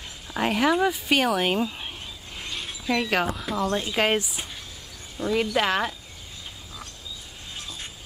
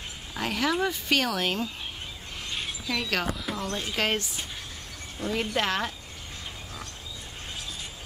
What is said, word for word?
I have a feeling, here you go, I'll let you guys read that.